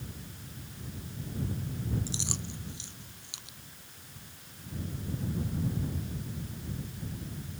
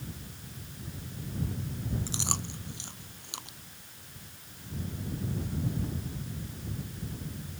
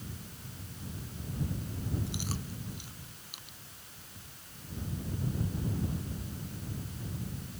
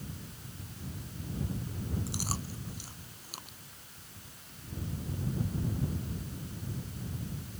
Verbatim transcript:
(no speech)